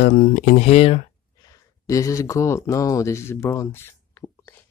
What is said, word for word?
Um, in here, this is gold. No, this is bronze.